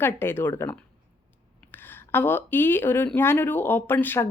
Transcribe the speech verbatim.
Cut ചെയ്ത് കൊടുക്കണം. അപ്പോൾ ഈ ഒരു ഞാനൊരു ഓപ്പൺ ഷ്രഗ്